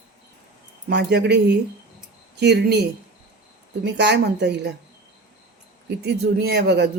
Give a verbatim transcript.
माझ्याकडे ही चिरणी आहे, तुम्ही काय म्हणता हिला, किती जुनी आहे बघा.